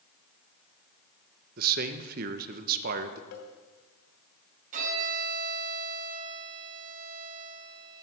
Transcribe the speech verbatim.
The same fears have inspired them.